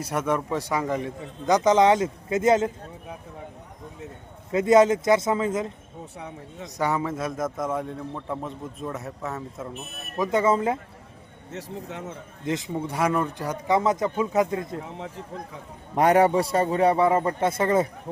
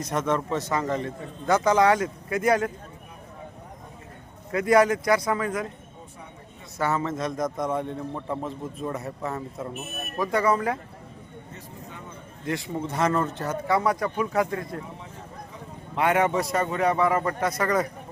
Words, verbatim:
तीस हजार रुपये सांगाले तर दाताला आलेत. कधी आलेत कधी आलेत चार सहा महिने झाले. सहा महिने झाले दाताला आलेले. मोठा मजबूत जोड आहे पहा मित्रांनो. कोणत्या गावमल्या. देशमुख धानोर. देशमुख धानोरचे हात कामाच्या फुल खात्रीचे. माऱ्या बशा घुऱ्या बारा बट्टा सगळं.